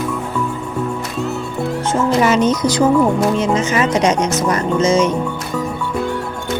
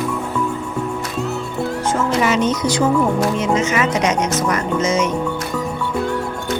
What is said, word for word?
ช่วงเวลานี้คือช่วงหกโมงเย็นนะคะแต่แดดยังสว่างอยู่เลย